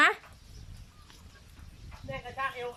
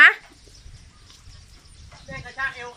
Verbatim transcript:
แม่กระชากเอว